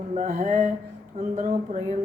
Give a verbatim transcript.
ਹੁੰਦਾ ਹੈ। ਅੰਦਰੋਂ ਪ੍ਰੇਮ